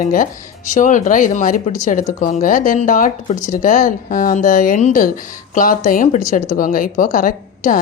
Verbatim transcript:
ஷோல்டரை இது மாதிரி பிடிச்சி எடுத்துக்கோங்க. தென் டாட் பிடிச்சிருக்க அந்த எண்டு கிளாத்தையும் பிடிச்சி எடுத்துக்கோங்க. இப்போது கரெக்டாக